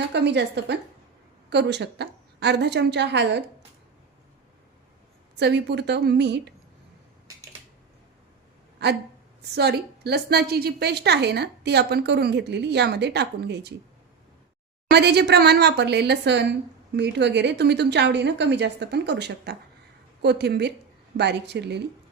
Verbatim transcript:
कमी जास्त पण करू शकता. अर्धा चमचा हळद, चवीपुरतं मीठ, आज सॉरी लसणाची जी पेस्ट आहे ना ती आपण करून घेतलेली यामध्ये टाकून घ्यायची. मध्ये जे प्रमाण वापरले लसण मीठ वगैरे तुम्ही तुमच्या आवडीनं कमी जास्त पण करू शकता. कोथिंबीर बारीक चिरलेली